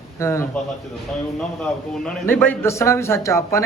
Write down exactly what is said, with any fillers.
ਆਪਾਂ ਸੱਚ ਦੱਸਾਂਗੇ ਉਹਨਾਂ ਮੁਤਾਬਕ ਉਹਨਾਂ ਨੇ ਨਹੀਂ ਬਾਈ ਦੱਸਣਾ ਵੀ ਸੱਚ ਆਪਾਂ